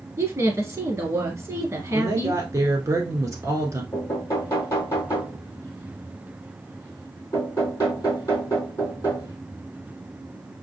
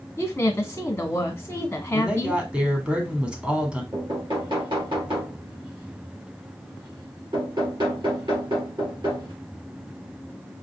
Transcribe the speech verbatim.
You've never seen the works either, have you? When they got there, Burton was all done.